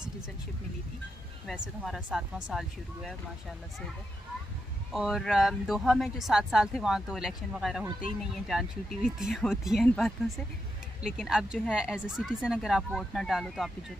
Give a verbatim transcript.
Citizenship मिली थी। वैसे तो हमारा सातवां साल शुरू हुआ है माशाल्लाह से इधर। और दोहा में जो सात साल थे वहाँ तो इलेक्शन वगैरह होते ही नहीं है, जान छूटी हुई थी होती है इन बातों से। लेकिन अब जो है एज ए सिटीज़न अगर आप वोट ना डालो तो आप पे जो